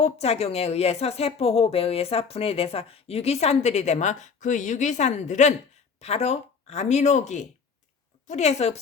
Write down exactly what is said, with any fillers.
호흡작용에 의해서 세포호흡에 의해서 분해돼서 유기산들이 되면 그 유기산들은 바로 아미노기, 뿌리에서